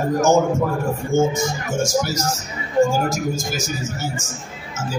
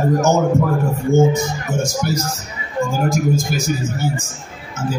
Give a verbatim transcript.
And we're all a product of what God has placed, and the Lord is placed in His hands. And